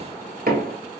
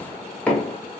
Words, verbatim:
(no speech)